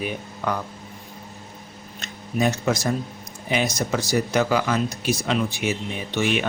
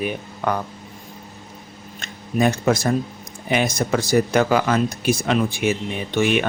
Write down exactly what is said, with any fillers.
आप। नेक्स्ट प्रश्न, असस्पृश्यता का अंत किस अनुच्छेद में है? तो ये